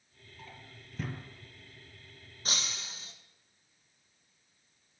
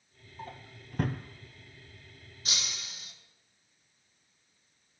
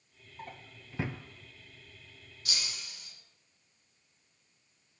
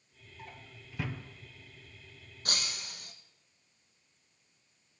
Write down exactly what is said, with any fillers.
(no speech)